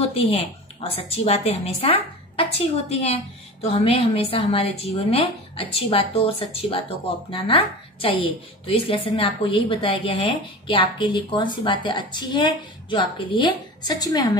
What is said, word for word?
होती हैं और सच्ची बातें हमेशा अच्छी होती हैं। तो हमें हमेशा हमारे जीवन में अच्छी बातों और सच्ची बातों को अपनाना चाहिए। तो इस लेसन में आपको यही बताया गया है कि आपके लिए कौन सी बातें अच्छी है जो आपके लिए सच में हमें